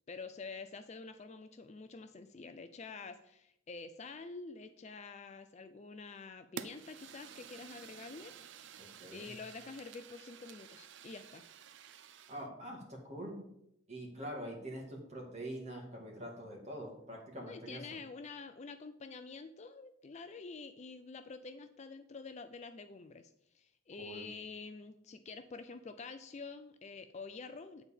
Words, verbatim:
pero se, se hace de una forma mucho, mucho más sencilla. Le echas eh, sal, le echas alguna pimienta quizás que quieras agregarle, okay, y lo dejas hervir por cinco minutos y ya está. Ah, ah, está cool. Y claro, ahí tienes tus proteínas, carbohidratos, de todo, prácticamente. Y tiene una, un acompañamiento, claro, y, y la proteína está dentro de, la, de las legumbres. Cool. Y si quieres, por ejemplo, calcio eh, o hierro,